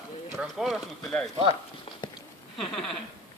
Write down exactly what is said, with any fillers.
Ранково стріляють? Так.